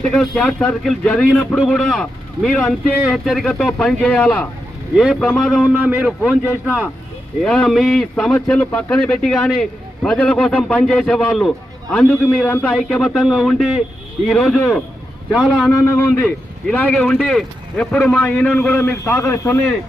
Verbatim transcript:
Short circle జరిగినప్పుడు కూడా మీరు అంతే హెచ్చరికతో పనిచేయాలా. ఏ ప్రమాదం ఉన్నా మీరు ఫోన్ చేసినా మీ సమస్యలు పక్కనే పెట్టి కానీ ప్రజల కోసం పనిచేసే వాళ్ళు. అందుకు మీరంతా ఐక్యమత్యంగా ఉండి ఈరోజు చాలా ఆనందంగా ఉంది. ఇలాగే ఉండి ఎప్పుడు మా యూనియన్ కూడా మీకు సహకరిస్తుంది.